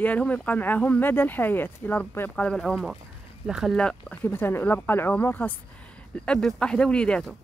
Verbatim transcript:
ديالهم يبقى معاهم مدى الحياه الا ربي يبقى لها العمر. الا خلى مثلا الا بقى العمر خاص الاب يبقى حدا وليداتو.